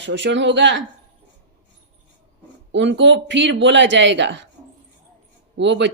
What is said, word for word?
शोषण होगा, उनको फिर बोला जाएगा वो